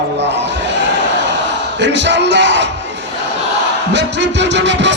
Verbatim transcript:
ইনশাআল্লাহ নেতৃত্বের জন্য